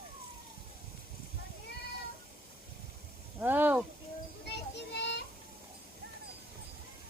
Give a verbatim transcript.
Oh.